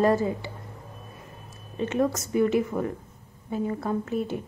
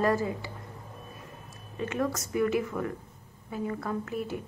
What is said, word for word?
Color it. It looks beautiful when you complete it.